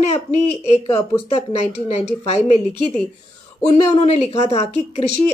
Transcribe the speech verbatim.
ने अपनी एक पुस्तक नाइनटीन नाइंटी फाइव में लिखी थी, उनमें उन्होंने लिखा था कि कृषि